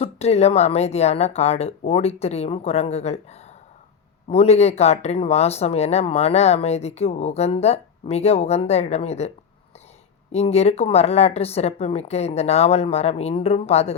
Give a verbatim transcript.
சுற்றிலும் அமைதியான காடு, ஓடித்திரியும் குரங்குகள், மூலிகை காற்றின் வாசம் என மன அமைதிக்கு உகந்த மிக உகந்த இடம் இது. இங்கிருக்கும் வரலாற்று சிறப்புமிக்க இந்த நாவல் மரம் இன்றும் பாதுகா